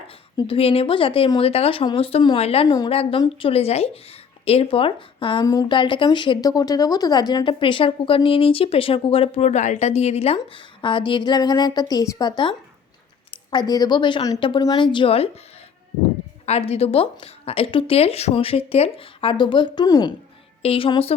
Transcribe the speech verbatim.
ধুয়ে নেব যাতে এর মধ্যে থাকা সমস্ত ময়লা নোংরা একদম চলে যায়। এরপর মুগ ডালটাকে আমি সেদ্ধ করতে দেবো। তো তার জন্য একটা প্রেশার কুকার নিয়ে নিয়েছি। প্রেশার কুকারে পুরো ডালটা দিয়ে দিলাম। দিয়ে দিলাম এখানে একটা তেজপাতা, আর দিয়ে দেবো বেশ অনেকটা পরিমাণে জল, আর দিয়ে দেবো একটু তেল, সর্ষের তেল, আর দেবো একটু নুন। এই সমস্ত